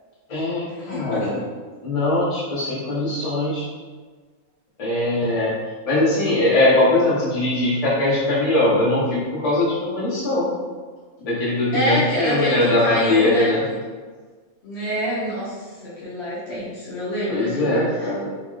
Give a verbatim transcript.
É, cara, não, tipo, sem condições. É, mas assim, é, é igual, por exemplo, você dirigir e ficar atrás de caminhão. Eu não fico por causa de premonição. Daquele do primeiro É, que- filme, aquele né? que Da caiu, madeira, né? né? É, nossa, aquele lá é tenso, eu lembro Pois daquele é, lá. cara.